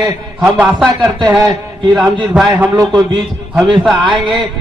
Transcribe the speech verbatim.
हम आशा करते हैं कि रामजीत भाई हम लोग के बीच हमेशा आएंगे।